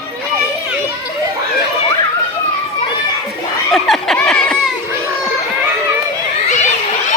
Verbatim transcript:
(no speech)